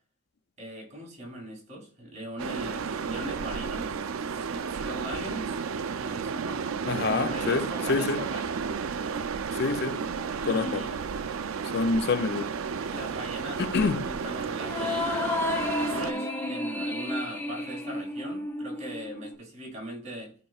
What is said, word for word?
Eh, ¿Cómo se llaman estos? Leones, leones marinos. Sea Ajá, lions. sí, Estos son sí, sí, escarabajos. sí, sí, conozco. Son, son medio. Y las ballenas se encuentran en la que pues en alguna parte de esta región, creo que específicamente